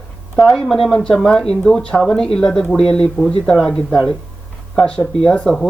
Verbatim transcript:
ತಾಯಿ ಮನೆ ಮಂಚಮ್ಮ ಇಂದು ಛಾವಣಿ ಇಲ್ಲದ ಗುಡಿಯಲ್ಲಿ ಪೂಜಿತಳಾಗಿದ್ದಾಳೆ. ಕಾಶ್ಯಪಿಯ ಸಹೋ